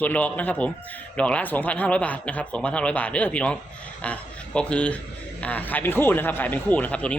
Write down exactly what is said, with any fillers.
ส่วนดอกนะครับผมดอกละ สองพันห้าร้อย บาทนะครับ สองพันห้าร้อย บาทเด้อพี่น้องอ่าก็คืออ่าขายเป็นคู่นะครับขายเป็นคู่นะครับตัวนี้